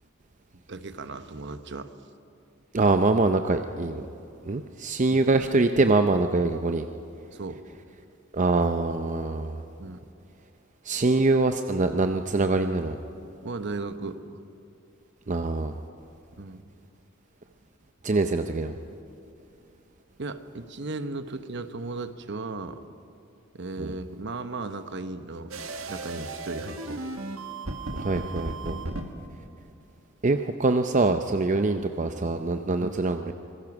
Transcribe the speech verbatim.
だけかな、友達は。ああ、まあまあ仲いいの。ん親友が一人いて、まあまあ仲いいのがごにん。そああ、う。うん。親友はさ、な、何のつながりなの？は大学。ああ、うん。いちねん生の時の。いや、いちねんの時の友達は、えー、まあまあ仲いいの、中に一人入ってる。はいはいはい。え、他のさ、そのよにんとかはさ、な、何のつながり？